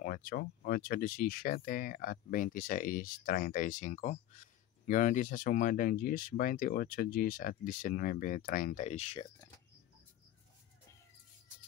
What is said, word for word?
ocho, ocho diecisiete at veintiséis treinta y cinco. Ganoon din sa suma ng Gs, veintiocho Gs at diecinueve treinta y siete.